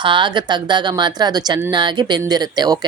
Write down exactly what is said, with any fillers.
ಹಾಗೆ ತೆಗ್ದಾಗ ಮಾತ್ರ ಅದು ಚೆನ್ನಾಗಿ ಬೆಂದಿರುತ್ತೆ. ಓಕೆ.